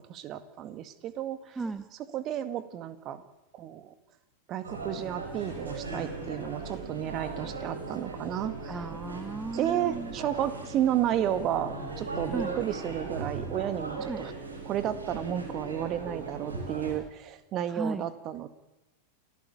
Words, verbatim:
年だったんですけど、はい、そこでもっとなんかこう外国人アピールをしたいっていうのもちょっと狙いとしてあったのかな。あで奨学金の内容がちょっとびっくりするぐらい、はい、親にもちょっとこれだったら文句は言われないだろうっていう内容だったの